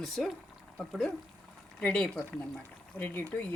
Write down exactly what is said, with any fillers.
పులుసు అప్పుడు రెడీ అయిపోతుంది అన్నమాట. Ready to